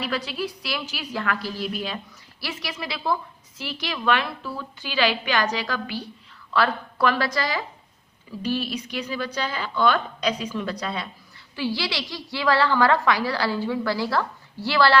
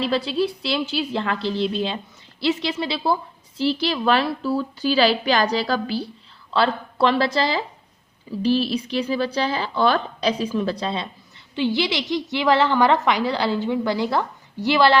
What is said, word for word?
बचेगी। सेम चीज़ यहाँ के लिए भी है। इस केस में देखो सी के वन टू थ्री राइट पे आ जाएगा बी, और कौन बचा है, डी इस केस में बचा है और एस इसमें बचा है। तो ये देखिए ये वाला हमारा फाइनल अरेंजमेंट बनेगा। ये वाला